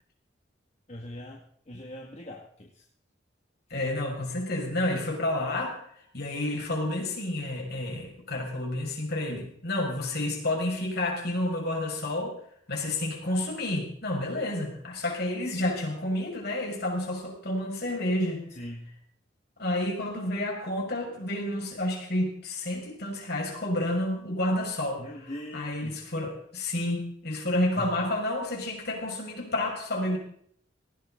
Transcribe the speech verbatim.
Eu já ia, eu já ia brigar, que isso. É, não, com certeza. Não, ele foi pra lá e aí ele falou bem assim, é, é, o cara falou bem assim pra ele, não, vocês podem ficar aqui no meu guarda-sol, mas vocês têm que consumir. Não, beleza. Ah, só que aí eles já tinham comido, né? Eles estavam só so- tomando cerveja. Sim. Aí quando veio a conta, veio, uns- eu acho que veio cento e tantos reais cobrando o guarda-sol. Meu Aí eles Deus. foram, sim, eles foram reclamar, falaram, não, você tinha que ter consumido prato, só bebê.